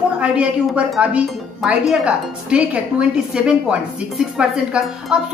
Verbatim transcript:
Idea के ऊपर अभी आइडिया का स्टेक है सत्ताईस पॉइंट छह छह परसेंट का। अब